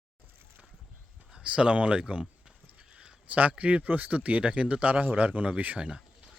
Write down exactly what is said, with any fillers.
আসসালামু আলাইকুম। চাকরির প্রস্তুতি এটা কিন্তু তাড়াহুড়ার কোনো বিষয় না।